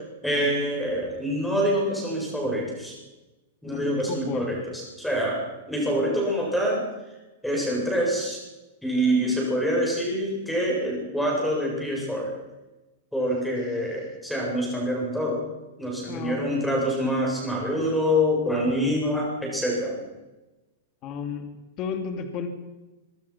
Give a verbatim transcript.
Eh, no digo que son mis favoritos. No digo que son mis favoritos. O sea, mi favorito como tal es el tres. Y se podría decir que el cuatro de P S cuatro. Porque, o sea, nos cambiaron todo. Nos enseñaron un tratos más maduro, con I V A, etcétera. Um, ¿tú en dónde pon-